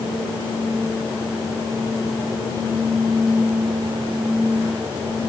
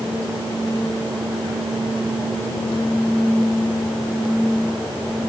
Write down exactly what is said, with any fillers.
(no speech)